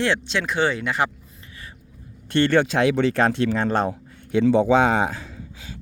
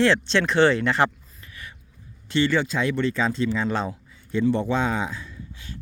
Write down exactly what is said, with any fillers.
เทศเช่นเคยนะครับที่เลือกใช้บริการทีมงานเราเห็นบอกว่า